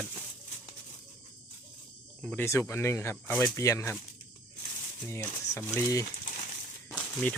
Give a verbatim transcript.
บริสุทธิ์อันนึงครับเอาไว้เปลี่ยนครับนี่สำลีมี